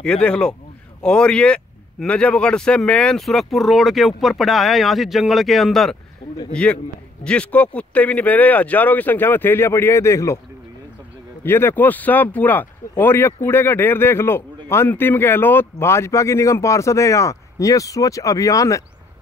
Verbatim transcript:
ये देख लो। और ये नजफगढ़ से मेन सुरखपुर रोड के ऊपर पड़ा है, यहाँ से जंगल के अंदर, ये जिसको कुत्ते भी नहीं भेजे, हजारों की संख्या में थैलियां पड़ी है। ये देख लो, ये देखो सब पूरा। और ये कूड़े का ढेर देख लो। अंतिम गहलोत भाजपा की निगम पार्षद है यहाँ। ये स्वच्छ अभियान